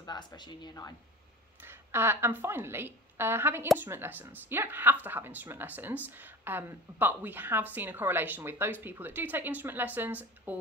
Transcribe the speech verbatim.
of that, especially in year nine. Uh, and finally, uh, having instrument lessons. You don't have to have instrument lessons, um, but we have seen a correlation with those people that do take instrument lessons or